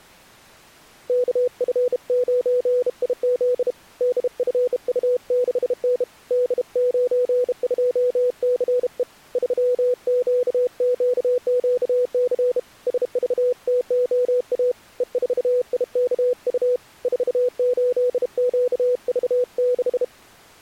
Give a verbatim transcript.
(no speech)